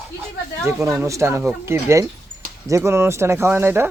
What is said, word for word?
যে কোনো অনুষ্ঠানে হোক কি ভাই যে কোনো অনুষ্ঠানে খাওয়ায় না এটা